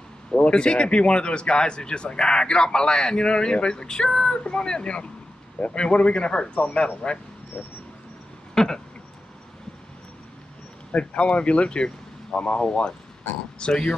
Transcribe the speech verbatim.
Because he could be one of those guys who's just like, ah, get off my land, you know what I mean? Yeah. But he's like, sure, come on in, you know. Yeah. I mean, what are we going to hurt? It's all metal, right? Yeah. Hey, how long have you lived here? Uh, my whole life. So you're